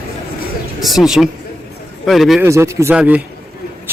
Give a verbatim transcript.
Sizin için böyle bir özet, güzel bir